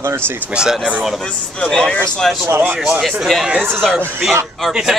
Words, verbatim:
one hundred seats. We wow. sat in every one of them. This is the beer slash beer. Yeah, this is our beer, our pet.